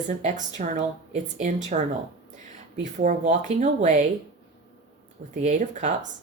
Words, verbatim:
isn't external, it's internal. Before walking away with the Eight of Cups,